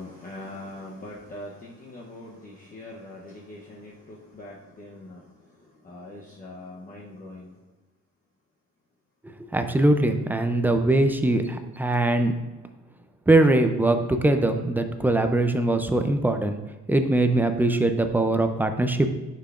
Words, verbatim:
Uh, but uh, thinking about the sheer uh, dedication it took back then uh, uh, is uh, mind blowing. Absolutely, and the way she and Perry worked together, that collaboration was so important. It made me appreciate the power of partnership.